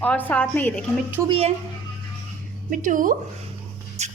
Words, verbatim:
और साथ में ये देखें मिट्ठू भी है। मिट्ठू